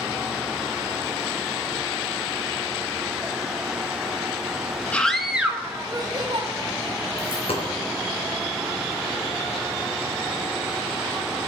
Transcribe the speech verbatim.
(no speech)